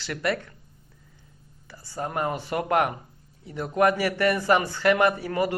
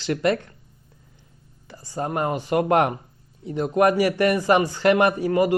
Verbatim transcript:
skrzypek. Ta sama osoba i dokładnie ten sam schemat i moduł